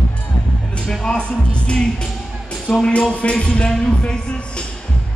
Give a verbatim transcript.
And it's been awesome to see so many old faces and new faces.